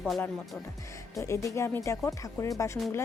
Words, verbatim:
বলার মতো না। তো এদিকে আমি দেখো ঠাকুরের বাসনগুলো